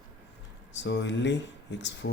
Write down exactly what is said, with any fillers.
so ಇಲ್ಲಿ X four